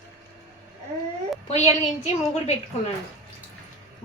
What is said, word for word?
పొయ్యి వెలిగించి మూగుడు పెట్టుకున్నాను.